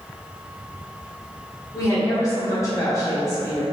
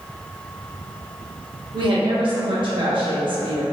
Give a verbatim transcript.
We had never so much about Shakespeare